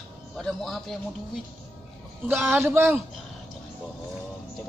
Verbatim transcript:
Pada mau apa yang mau duit? Enggak ada bang. Ya, jangan bohong. Coba